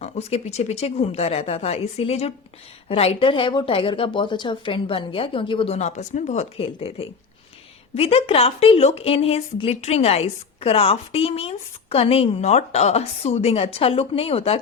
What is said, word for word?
उसके पीछे पीछे घूमता रहता था। इसीलिए जो राइटर है वो टाइगर का बहुत अच्छा फ्रेंड बन गया, क्योंकि वो दोनों आपस में बहुत खेलते थे। With a crafty look in his glittering eyes, crafty means cunning, not uh, soothing। अच्छा लुक नहीं होता